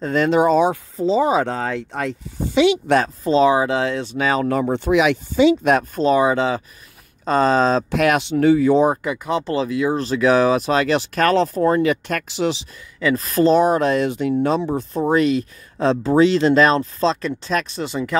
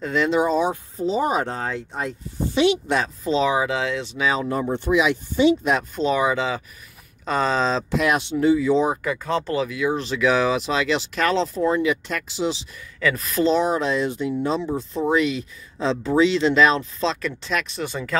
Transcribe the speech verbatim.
And then there are Florida. I, I think that Florida is now number three. I think that Florida uh, passed New York a couple of years ago. So I guess California, Texas, and Florida is the number three, uh, breathing down fucking Texas and California.